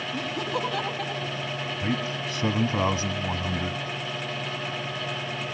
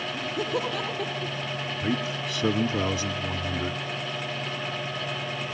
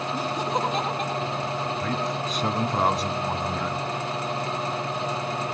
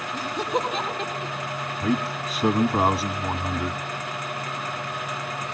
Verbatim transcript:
Height seven thousand one hundred.